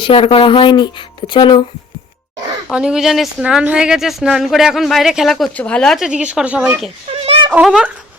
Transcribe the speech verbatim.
Share করা হয়নি। তো চলো, অনিকুজানের স্নান হয়ে গেছে, স্নান করে এখন বাইরে খেলা করছো। ভালো আছো জিজ্ঞেস করো সবাইকে। ও মা